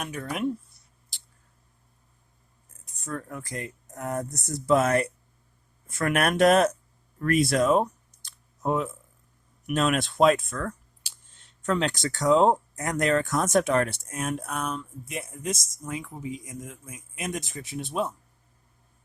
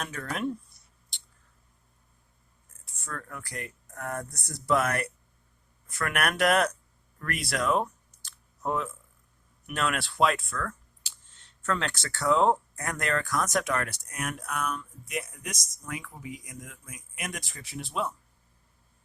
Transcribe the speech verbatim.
Mandarin. For okay, uh, this is by Fernanda Rizzo, known as White Fur, from Mexico, and they are a concept artist. And um, th this link will be in the link in the description as well.